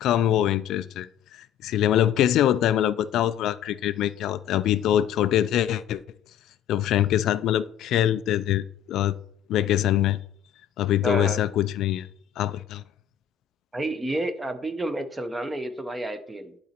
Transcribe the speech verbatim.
कम वो इंटरेस्ट है, इसीलिए मतलब कैसे होता है, मतलब बताओ थोड़ा क्रिकेट में क्या होता है। अभी तो छोटे थे तो फ्रेंड के साथ मतलब खेलते थे वेकेशन में, अभी तो हाँ वैसा कुछ नहीं है, आप बताओ। भाई ये अभी जो मैच चल रहा है ना, ये तो भाई आईपीएल